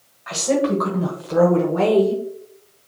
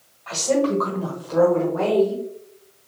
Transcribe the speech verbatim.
I simply could not throw it away.